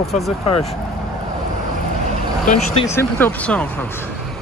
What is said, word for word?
fazer parte. Então a gente tem sempre ter opção, cara.